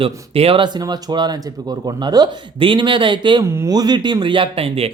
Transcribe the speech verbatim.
Devara cinema చూడాలని చెప్పి కోరుకుంటున్నారు. దీని మీద అయితే మూవీ టీం రియాక్ట్ అయింది.